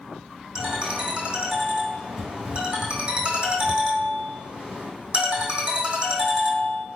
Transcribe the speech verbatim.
(no speech)